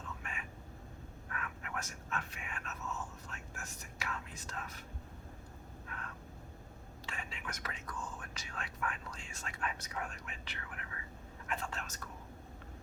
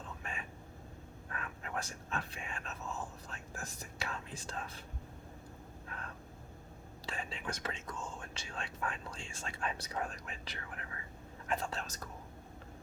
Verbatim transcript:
little meh. Um, I wasn't a fan of all of like the sitcom-y stuff. Um, the ending was pretty cool when she like finally is like, I'm Scarlet Witch or whatever. I thought that was cool.